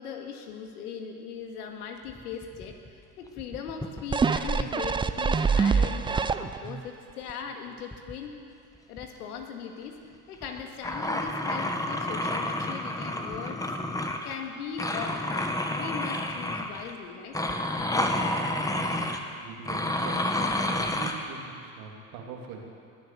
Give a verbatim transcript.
The issues is a multifaceted, like freedom of speech and opposites, they are intertwined responsibilities, like understanding this helps with social maturity. Words can be, we must choose wisely, right? We can use not powerful.